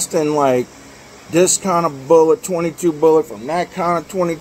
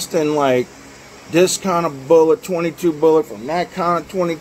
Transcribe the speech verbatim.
and like this kind of bullet, twenty-two bullet from that kind of twenty